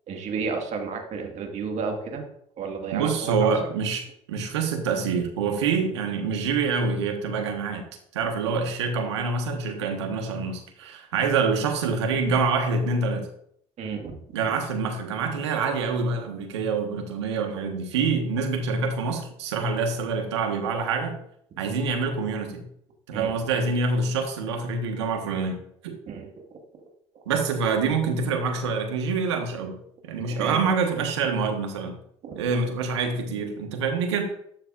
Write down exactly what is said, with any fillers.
الجي بي اي اثر معاك في الانترفيو بقى وكده، ولا ضيع لك بص، وقت هو اصلا؟ مش مش قصة تأثير، هو في يعني مش جي بي قوي، هي بتبقى جامعات. تعرف اللي هو الشركة معينة، مثلا شركة انترناشونال مثلا، عايزة الشخص اللي خريج الجامعة واحد اتنين تلاتة. امم. جامعات في دماغها، الجامعات اللي هي العالية قوي بقى، الأمريكية والبريطانية والحاجات دي. في نسبة شركات في مصر الصراحة اللي هي السالري بتاعها بيبقى أعلى حاجة، عايزين يعملوا كوميونتي. أنت فاهم قصدي؟ عايزين ياخدوا الشخص اللي هو خريج الجامعة الفلانية امم. بس. فدي ممكن تفرق معاك شويه، لكن الجي بي لا، مش قوي يعني، مش قوي. اهم حاجه ما تبقاش شايل مواد مثلا، إيه، ما تبقاش عايل كتير، انت فاهمني كده.